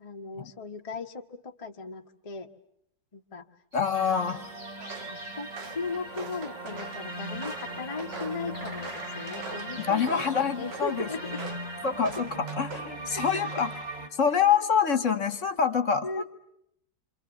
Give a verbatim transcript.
あの、そういう外食とかじゃなくて、なんか、ああ。お給料が困るってなったら誰も働いてないからですね。お店誰もが働いて、そうですね。そっかそっか。そういうあ、それはそうですよね。スーパーとか、